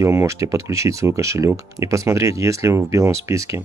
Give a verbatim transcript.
Вы можете подключить свой кошелек и посмотреть, есть ли вы в белом списке.